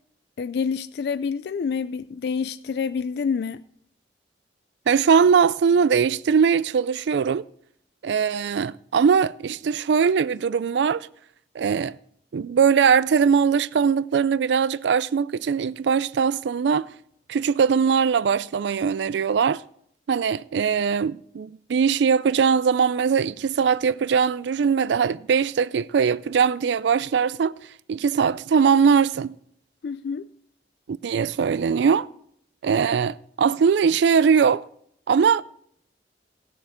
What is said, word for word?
e, geliştirebildin mi? Bir değiştirebildin mi? Yani şu anda aslında değiştirmeye çalışıyorum. Ee, Ama işte şöyle bir durum var. Ee, Böyle erteleme alışkanlıklarını birazcık aşmak için ilk başta aslında küçük adımlarla başlamayı öneriyorlar. Hani e, bir işi yapacağın zaman mesela iki saat yapacağını düşünme de hadi beş dakika yapacağım diye başlarsan iki saati tamamlarsın Hı hı. diye söyleniyor. Ee, Aslında işe yarıyor. Ama